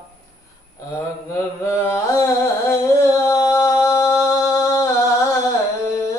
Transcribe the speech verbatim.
Uh,